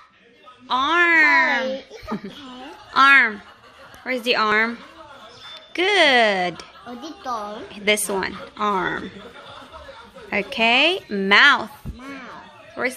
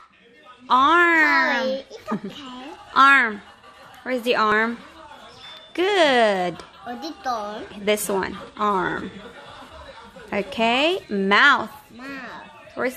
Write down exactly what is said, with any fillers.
Arm. Arm. Where's the arm? Good. This one. Arm. Okay. Mouth. Mouth. Where's